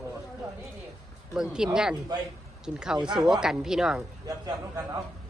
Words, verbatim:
เบิ่งทีมงานกินข้าวสัวกันพี่น้อง